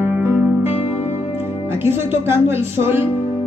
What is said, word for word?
Aquí estoy tocando el sol